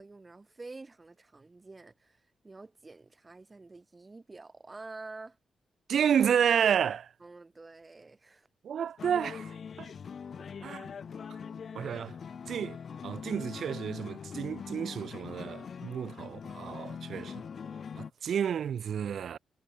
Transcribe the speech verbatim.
用着，然后非常的常见。你要检查一下你的仪表啊。镜子。嗯，对。What the？ 我想想，镜哦，镜子确实什么金金属什么的，木头哦，确实。镜子。